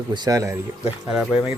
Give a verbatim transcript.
കുശാലായിരിക്കും.